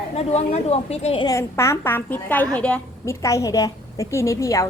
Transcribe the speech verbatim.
น้าดวงน้าดวงปิดไอ้ปามปามปิดไก่ให้แดปิดไก่ให้แดตะกี้นี้พี่เอา